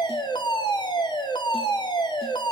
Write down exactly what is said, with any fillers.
(no speech)